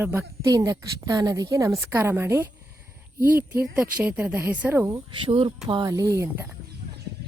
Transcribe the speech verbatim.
ಭಕ್ತಿಯಿಂದ ಕೃಷ್ಣಾ ನದಿಗೆ ನಮಸ್ಕಾರ ಮಾಡಿ. ಈ ತೀರ್ಥಕ್ಷೇತ್ರದ ಹೆಸರು ಶೂರ್ಪಾಲಿ ಅಂತ.